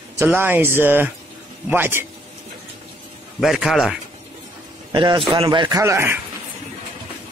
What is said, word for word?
The line is uh, white, white color. Let us find white color.